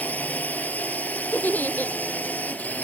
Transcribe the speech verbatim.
(no speech)